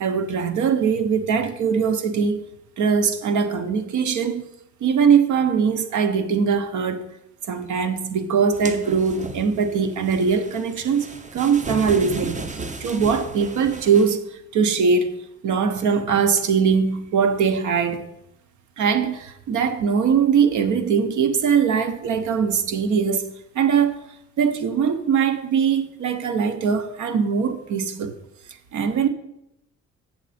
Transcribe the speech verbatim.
I would rather live with that curiosity, trust, and a communication, even if it means I getting a hurt sometimes because that growth, empathy, and a real connections come from a listening to what people choose to share, not from us stealing what they hide, and that knowing the everything keeps a life like a mysterious and a, that human might be like a lighter and more peaceful. And when